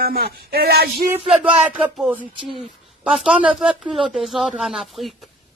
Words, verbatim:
Et la gifle doit être positive. Parce qu'on ne veut plus le désordre en Afrique.